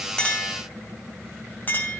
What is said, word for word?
(no speech)